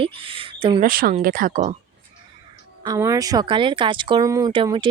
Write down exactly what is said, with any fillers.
তোমরা সঙ্গে থাকো। আমার সকালের কাজকর্ম মোটামুটি